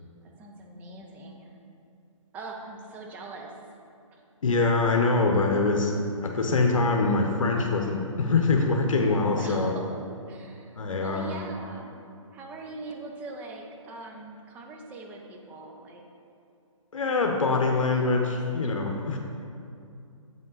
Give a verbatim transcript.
That sounds amazing. Oh, I'm so jealous. Yeah, I know, but it was at the same time my French wasn't really working well, so I Well, uh yeah. How are you able to like um conversate with people? Like, yeah, body language, you know.